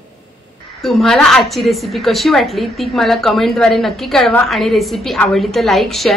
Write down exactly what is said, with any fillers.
तुम्हाला आजची रेसिपी कशी वाटली ती मला कमेंटद्वारे नक्की कळवा आणि रेसिपी आवडली तर लाईक शेअर